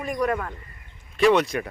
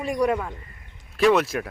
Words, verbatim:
গুলি করে মারলো। কে বলছে এটা?